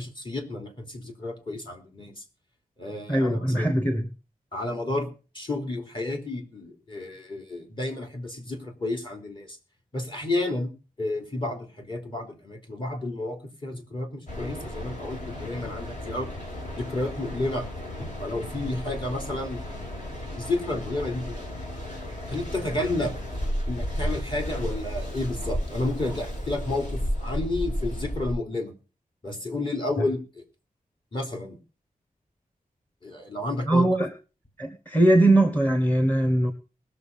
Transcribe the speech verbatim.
شخصيتنا ان احنا نسيب ذكريات كويسه عند الناس. آه، ايوه انا انا مثلا بحب كده. على مدار شغلي وحياتي آه، دايما احب اسيب ذكرى كويسه عند الناس، بس احيانا آه، في بعض الحاجات وبعض الاماكن وبعض المواقف فيها ذكريات مش كويسه، زي ما انت قلت دايما عندك زيارات ذكريات مؤلمه. فلو في حاجه مثلا الذكرى المؤلمه دي خليك تتجنب انك تعمل حاجه ولا ايه بالظبط؟ انا ممكن احكي لك موقف عني في الذكرى المؤلمه، بس قول لي الاول مثلا لو عندك هو موقف. هي دي النقطة، يعني أنا إنه